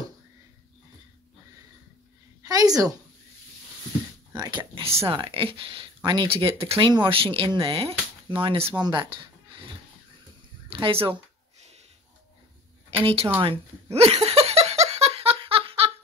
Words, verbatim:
Hazel. Okay, so I need to get the clean washing in there, minus Wombat. Hazel, anytime.